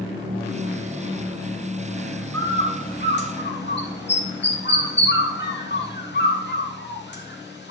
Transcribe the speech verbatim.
(no speech)